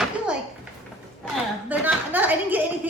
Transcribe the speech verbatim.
I feel like, eh, they're not, no, I didn't get anything